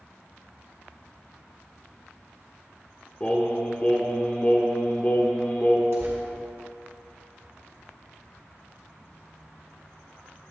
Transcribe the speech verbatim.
Bom, bom, bom, bom, bom.